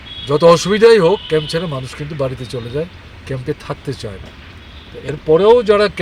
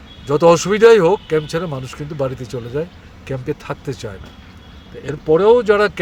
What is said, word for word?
যত অসুবিধাই হোক ক্যাম্প ছেড়ে মানুষ কিন্তু বাড়িতে চলে যায়, ক্যাম্পে থাকতে চায় না। এরপরেও যারা